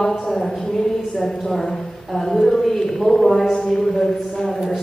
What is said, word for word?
Uh, communities that are uh, literally low-rise neighborhoods uh, that are